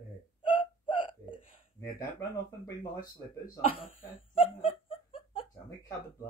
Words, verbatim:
Yeah. Yeah. Now don't run off and bring my slippers. I'm not that. You know, it's only cupboard light.